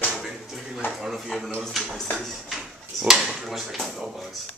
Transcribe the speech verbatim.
Like, I don't know if you ever noticed what this is. This is pretty much like a mailbox.